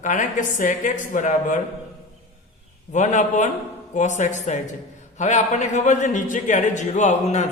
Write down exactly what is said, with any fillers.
કારણ કે sec x બરાબર વન અપોન cos x થાય છે. હવે આપણને ખબર છે નીચે ક્યારે ઝીરો આવવું ના